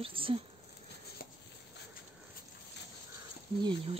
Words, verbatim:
Кажется. Не, не очень.